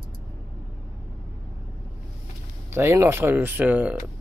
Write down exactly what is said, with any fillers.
Tá aí, nós estamos